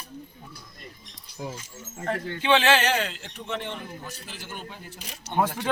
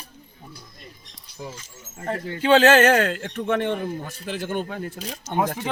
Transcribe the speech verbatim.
কি বলি একটুখানি ওর হসপিটালে যখন উপায় নিয়ে চলে